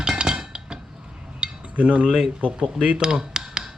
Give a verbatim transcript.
Ganun ulit, pukpok dito.